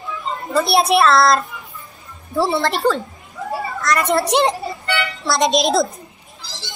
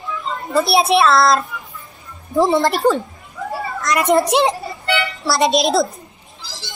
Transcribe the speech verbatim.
ঘটি আছে আর ধূপ মোমবাতি ফুল আর আছে হচ্ছে মাদার ডেয়ারি দুধ।